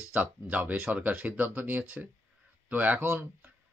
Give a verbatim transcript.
যাবে সরকার সিদ্ধান্ত নিয়েছে। তো এখন